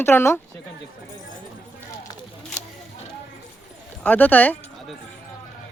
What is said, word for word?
मित्रांनो आदत आहे.